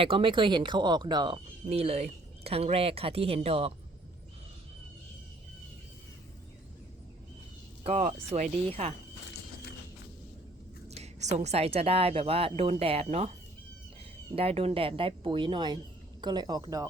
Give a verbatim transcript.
แต่ก็ไม่เคยเห็นเขาออกดอกนี่เลยครั้งแรกค่ะที่เห็นดอกก็สวยดีค่ะสงสัยจะได้แบบว่าโดนแดดเนาะได้โดนแดดได้ปุ๋ยหน่อยก็เลยออกดอก